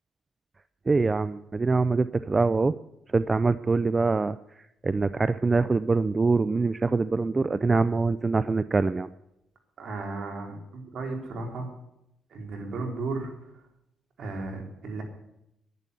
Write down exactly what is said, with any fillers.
ايه يا عم، اديني اول ما جبتك القهوه اهو، عشان انت عمال تقول لي بقى انك عارف مين هياخد البالون دور ومين اللي مش هياخد البالون دور. اديني يا عم اهو، نزلنا عشان نتكلم يا عم. آه رأيي بصراحة إن البالون دور آه اللعيب